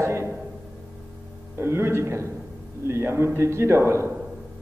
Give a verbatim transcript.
logically a muntakidaval